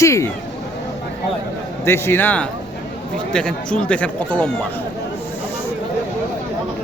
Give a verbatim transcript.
দেশি না, দেখেন চুল দেখেন কত লম্বা।